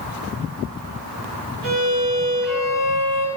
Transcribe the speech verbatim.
(no speech)